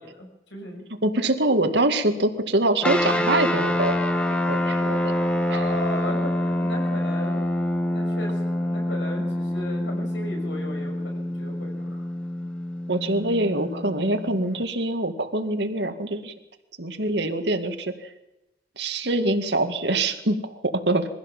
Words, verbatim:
我不知道，我当时都不知道说长大以后会看这个。呃，那可能那确实，那可能只是他们心理作用，也有可能，我觉得会的。我觉得也有可能，也可能就是因为我哭了一个月，然后就是怎么说，也有点就是适应小学生活了。